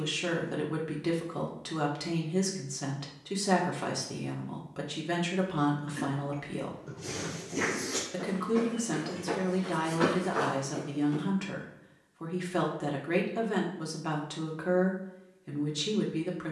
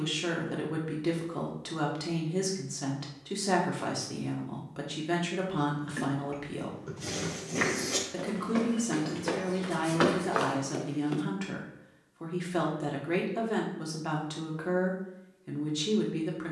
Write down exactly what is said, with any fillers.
was sure that it would be difficult to obtain his consent to sacrifice the animal, but she ventured upon a final appeal. The concluding sentence fairly dilated the eyes of the young hunter, for he felt that a great event was about to occur in which he would be the